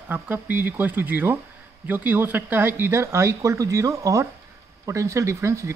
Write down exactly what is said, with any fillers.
आपका P is equal to zero, जो कि हो सकता है इधर I इक्वल टू जीरो और पोटेंशियल डिफरेंस